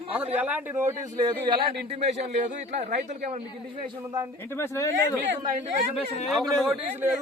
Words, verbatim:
అసలు ఎలాంటి నోటీస్ లేదు, ఎలాంటి ఇంటిమేషన్ లేదు. ఇట్లా రైతులకి ఏమైనా మీకు ఇంటిమేషన్ ఉందా అండి? ఇంటిమేషన్ నోటీస్ లేదు.